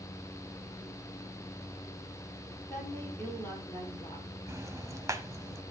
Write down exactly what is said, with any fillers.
Pemmy will not let it up.